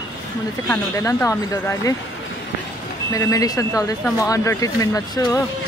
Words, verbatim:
मैले चाहिँ खानु हुँदैन नि त अमिलोहरू अहिले मेरो मेडिसिन चल्दैछ म अन्डर ट्रिटमेन्टमा छु हो